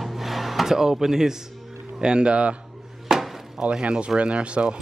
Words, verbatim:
to open these, and uh, all the handles were in there, so